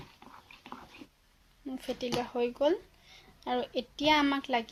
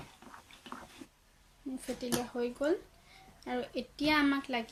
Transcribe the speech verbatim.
মোৰ ফেটিলা হৈ গ'ল আৰু এতিয়া আমাক লাগি